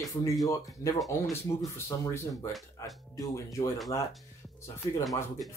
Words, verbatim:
from New York. Never owned this movie for some reason, but I do enjoy it a lot. So I figured I might as well get the